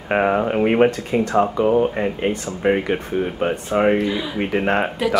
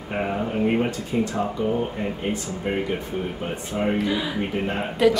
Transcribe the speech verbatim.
Uh, and we went to King Taco and ate some very good food, but sorry we did not. The